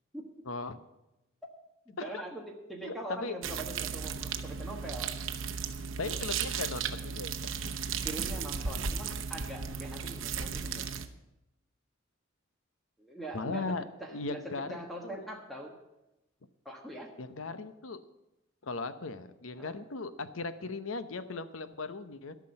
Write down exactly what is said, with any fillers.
Oh, Karena aku tip- tipikal orang yang tapi suka baca suka, suka baca novel. tapi filmnya udah nonton juga ya. Filmnya nonton, cuma agak B H gitu. Nggak nggak Malah sepecah nggak yang sepecah garing kalau tuh, stand up tahu. Kalau aku ya. yang garing tuh kalau aku ya, yang garing tuh akhir-akhir ini aja film-film barunya.